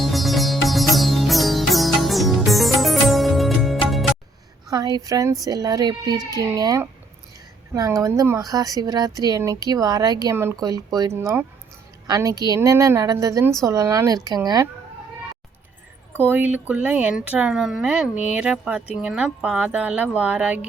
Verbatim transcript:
Hi friends, எல்லோரும் எப்படி இருக்கீங்க? நாங்கள் வந்து மகா சிவராத்திரி அன்னைக்கு வாராகி அம்மன் கோயிலுக்கு போயிருந்தோம். அன்றைக்கி என்னென்ன நடந்ததுன்னு சொல்லலான்னு இருக்கேங்க. கோயிலுக்குள்ளே என்ட்ரானோன்னே நேராக பார்த்திங்கன்னா பாதாள வாராகி